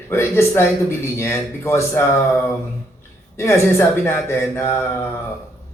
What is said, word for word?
We're just trying to be lenient because, um, yun nga, sinasabi natin, uh,